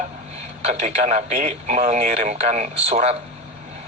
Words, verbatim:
ketika Nabi mengirimkan surat